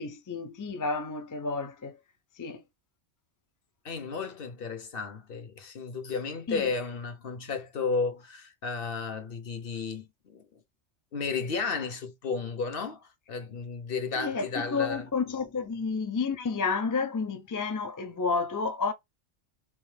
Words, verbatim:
istintiva molte volte, sì. È molto interessante, sì, indubbiamente Sì. è un concetto uh, di, di, di meridiani, suppongo, no? Uh, Sì, derivanti è tipo un dal... concetto di yin e yang, quindi pieno e vuoto,